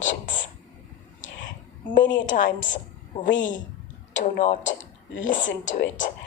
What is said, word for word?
conscience. Many a times we do not listen to it.